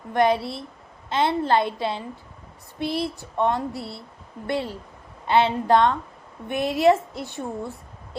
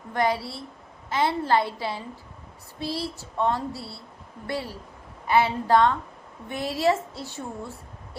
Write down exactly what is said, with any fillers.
very enlightened speech on the bill and the various issues